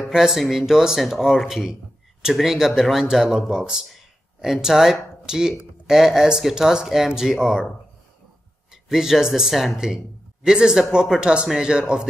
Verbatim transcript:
pressing Windows and R key to bring up the Run dialog box and type task task mgr, which does the same thing. This is the proper task manager of the